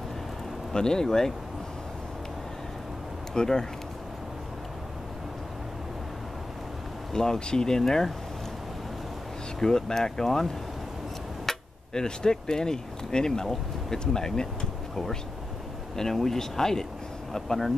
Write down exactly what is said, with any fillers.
But anyway, put our log sheet in there, screw it back on. It'll stick to any any metal. It's a magnet, of course, and then we just hide it up underneath.